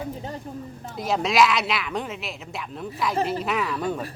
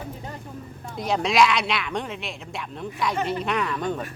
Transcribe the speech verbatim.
เสียเวลาหน้ามึงเลยเด็ดดำๆน้ำใจดีห้ามึงแบบ